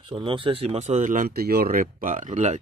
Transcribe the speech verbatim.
So, no sé si más adelante yo reparo, la,